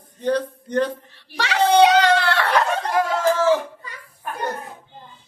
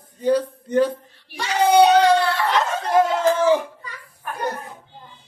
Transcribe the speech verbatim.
yes, yes. Pasya!